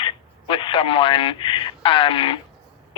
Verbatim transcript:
with someone, um,